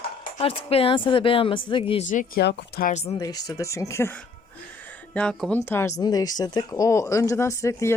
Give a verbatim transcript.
Artık beğense de beğenmese de giyecek. Yakup tarzını değiştirdi çünkü. Yakup'un tarzını değiştirdik. O önceden sürekli